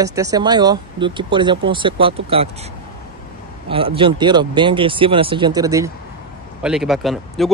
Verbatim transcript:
até ser maior do que, por exemplo, um C quatro Cactus. A dianteira, ó, bem agressiva nessa dianteira dele. Olha aí que bacana. Eu